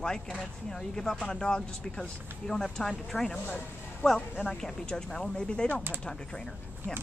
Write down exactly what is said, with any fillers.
like, and if, you know, you give up on a dog just because you don't have time to train him, but, well, and I can't be judgmental, maybe they don't have time to train her, him.